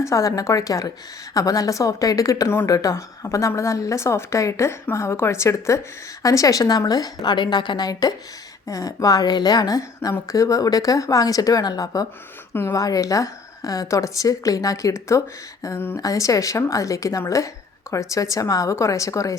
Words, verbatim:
സാധാരണ കുഴയ്ക്കാറ്. അപ്പോൾ നല്ല സോഫ്റ്റായിട്ട് കിട്ടണമുണ്ട് കേട്ടോ. അപ്പോൾ നമ്മൾ നല്ല സോഫ്റ്റായിട്ട് മാവ് കുഴച്ചെടുത്ത് അതിന് ശേഷം നമ്മൾ അട ഉണ്ടാക്കാനായിട്ട് വാഴയിലയാണ് നമുക്ക് ഇവിടെയൊക്കെ വാങ്ങിച്ചിട്ട് വേണമല്ലോ. അപ്പോൾ വാഴയില തുടച്ച് ക്ലീനാക്കി എടുത്തു. അതിന് ശേഷം അതിലേക്ക് നമ്മൾ കുഴച്ച് വെച്ച മാവ് കുറേശ്ശെ കുറേശ്ശെ